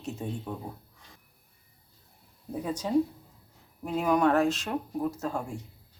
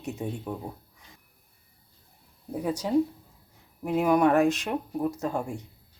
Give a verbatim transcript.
কি তৈরি করব। দেখেছেন মিনিমাম আড়াইশো গুড় তো হবেই।